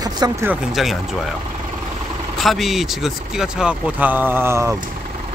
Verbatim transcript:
탑 상태가 굉장히 안 좋아요. 탑이 지금 습기가 차갖고 다